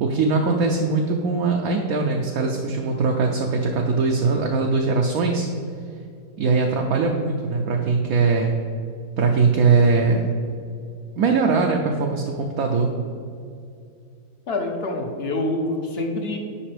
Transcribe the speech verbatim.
O que não acontece muito com a, a Intel, né? Os caras costumam trocar de socket a cada dois anos, a cada duas gerações, e aí atrapalha muito, né? Para quem quer, para quem quer melhorar, né, a performance do computador. Cara, então, eu sempre